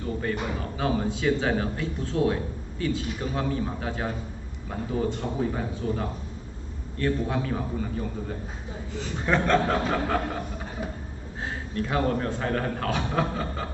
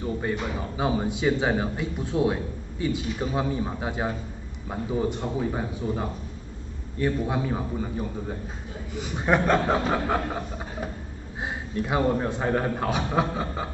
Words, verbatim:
做备份哦。那我们现在呢，哎不错哎，定期更换密码，大家蛮多的，超过一半有做到，因为不换密码不能用，对不对？对。你看我有没有猜得很好？